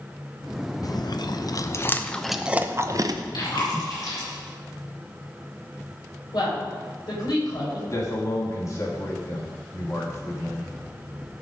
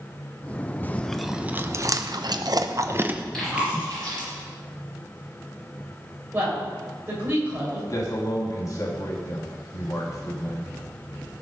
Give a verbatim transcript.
Well, the Glee Club... Death alone can separate them, remarked Goodman.